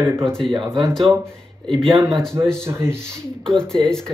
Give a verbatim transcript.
avait planté il y a vingt ans, et bien maintenant il serait gigantesque.